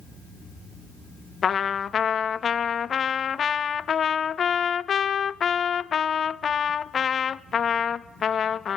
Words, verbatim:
(no speech)